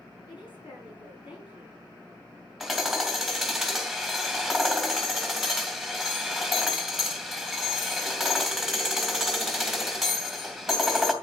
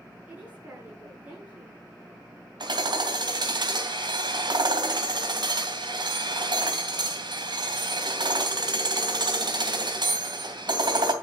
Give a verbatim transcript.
It is very good, thank you.